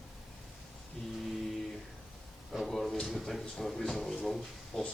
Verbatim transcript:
E agora mesmo eu tenho que segurar a prisão, mas não posso